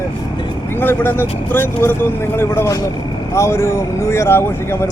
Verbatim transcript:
നിങ്ങൾ ഇവിടെ നിന്ന് ഇത്രയും ദൂരത്തുനിന്ന് നിങ്ങൾ ഇവിടെ വന്ന് ആ ഒരു ന്യൂ ഇയർ ആഘോഷിക്കാൻ